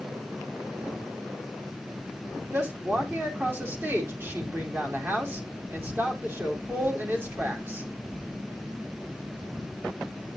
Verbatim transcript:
Just walking across the stage, she'd bring down the house and stop the show full in its tracks.